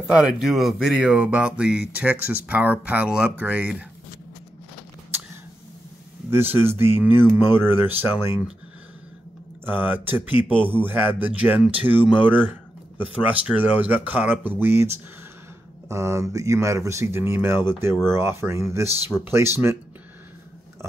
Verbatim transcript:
I thought I'd do a video about the Texas Power Paddle upgrade. This is the new motor they're selling uh, to people who had the Gen two motor, the thruster that always got caught up with weeds. Um, that you might have received an email that they were offering this replacement.